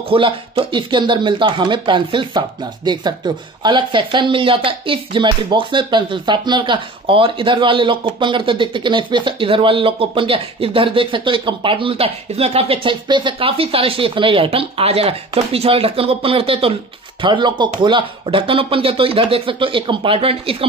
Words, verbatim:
खोला तो इसके अंदर मिलता हमें पेंसिल शार्पनर, देख सकते हो अलग सेक्शन मिल जाता है इस ज्योमेट्री बॉक्स में पेंसिल शार्पनर का। और इधर वाले लॉक को ओपन करते देखते कितना स्पेस है, इधर वाले लॉक को ओपन किया, इधर देख सकते हो एक कंपार्टमेंट मिलता है, इसमें काफी अच्छा स्पेस है, काफी सारे स्टेशनरी आइटम आ जाएगा। तो पीछे वाले ढक्कन को ओपन करते हैं तो थर्ड लॉक को खोला और ढक्कन ओपन किया तो इधर देख सकते हो एक कंपार्टमेंट, इस